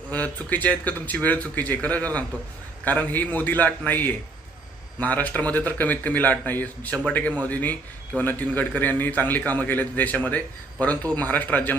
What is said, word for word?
चुकीचे आहेत का तुमची वेळ चुकीची आहे, खरं खरं सांगतो. कारण ही मोदी लाट नाही आहे, महाराष्ट्रामध्ये तर कमीत कमी लाट नाही आहे. शंभर टक्के मोदींनी किंवा नितीन गडकरी यांनी चांगली कामं केली देशामध्ये, परंतु महाराष्ट्र राज्यामध्ये